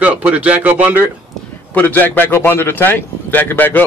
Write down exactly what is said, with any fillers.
Up, put a jack up under it. Put a jack back up under the tank. Jack it back up.